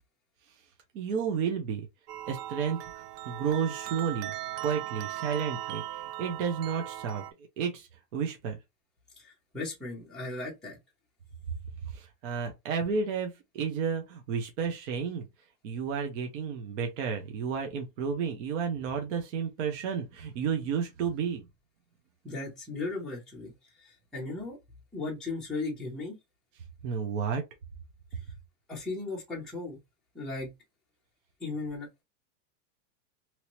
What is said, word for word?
You will be. Strength grows slowly, quietly, silently. It does not shout, it's whisper. Whispering, I like that. Uh, every rep is a whisper saying, you are getting better, you are improving, you are not the same person you used to be. That's beautiful actually. And you know what gyms really give me? What? A feeling of control. Like even when